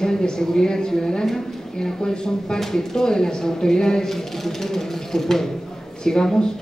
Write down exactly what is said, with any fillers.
de seguridad ciudadana, en la cual son parte todas las autoridades e instituciones de nuestro pueblo. Sigamos